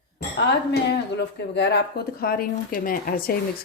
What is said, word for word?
आज मैं गुलफ के बगैर आपको दिखा रही हूँ कि मैं ऐसे ही मिक्स